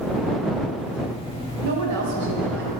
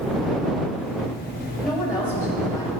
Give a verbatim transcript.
No one else was doing that.